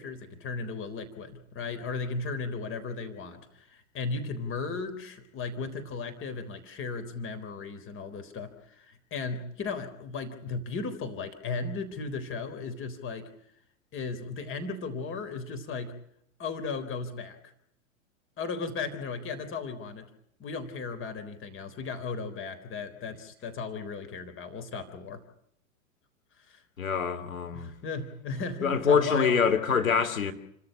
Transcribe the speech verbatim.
they can turn into a liquid, right? Or they can turn into whatever they want. And you can merge like with the collective and like share its memories and all this stuff. And, you know, like the beautiful like end to the show is just like, is the end of the war is just like, Odo goes back. Odo goes back and they're like, yeah, that's all we wanted. We don't care about anything else. We got Odo back. That that's that's all we really cared about. We'll stop the war. Yeah. Um, unfortunately, uh, the Cardassian